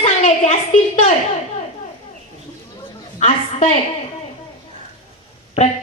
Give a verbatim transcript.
सांगायचे असतील तर असतंय.